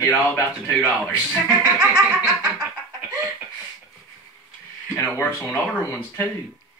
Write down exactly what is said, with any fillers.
Get all about the two dollars. And it works on older ones too.